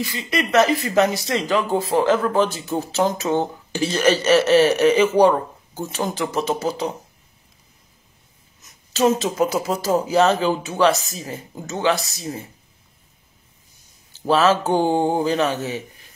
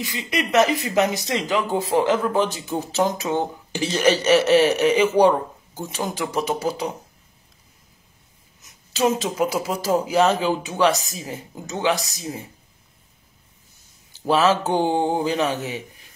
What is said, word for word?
If you if by, if you by mistake don't go for everybody go turn to a equal go turn to poto poto. Turn to poto poto. Ya go do a see me, do a see me. Wa go when I